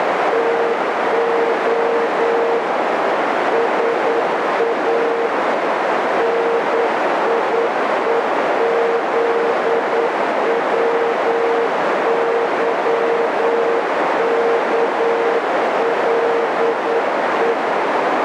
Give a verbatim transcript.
(no speech)